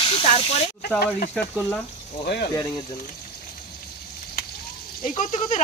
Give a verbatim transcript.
তারপরে আবার রিস্টার্ট করলাম পেয়ারিং এর জন্য। এই করতে করতে